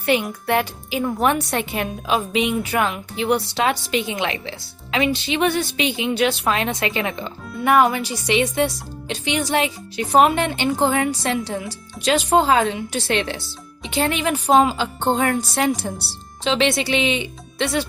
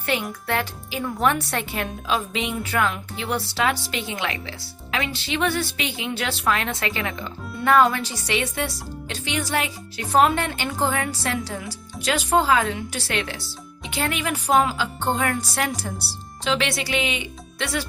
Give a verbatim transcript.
think that in one second of being drunk, you will start speaking like this. I mean, she was just speaking just fine a second ago. Now, when she says this, it feels like she formed an incoherent sentence just for Harden to say this. You can't even form a coherent sentence. So basically, this is